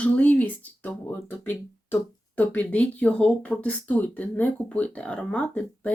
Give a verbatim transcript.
можливість, то, то, під, то, то підіть його протестуйте. Не купуйте аромати без